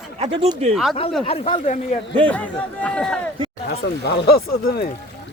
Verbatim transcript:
আগে ডুব দে আরে ফাল দে আমি হাসান ভালো আছো তুমি